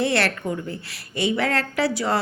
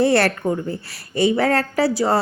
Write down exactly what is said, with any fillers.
Add করবে। এইবার একটা জ